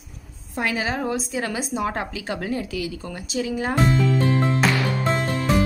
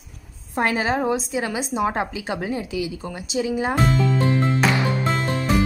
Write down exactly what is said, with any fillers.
ஃபைனலாக Rolle's theorem is not அப்ளிகபிள்னு எடுத்து எழுதிக்கோங்க. சரிங்களா?